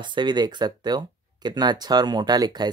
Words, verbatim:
से भी देख सकते हो कितना अच्छा और मोटा लिखा है।